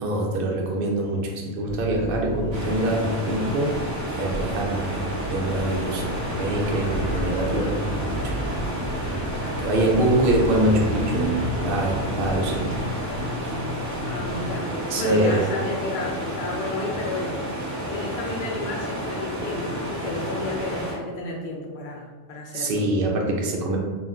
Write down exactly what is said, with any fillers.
No, te lo recomiendo mucho. Si te gusta viajar y cuando tengas tiempo, eh, viajar en Machu es increíble, de verdad te lo recomiendo mucho. Que vayas a Cusco y después a Machu Picchu, a, a los sitios. Sí. Sí, aparte que se come